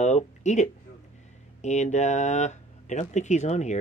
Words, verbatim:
So, eat it. And uh, I don't think he's on here.